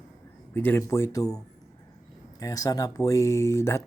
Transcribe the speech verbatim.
Pwede rin po ito. Kaya sana po ay lahat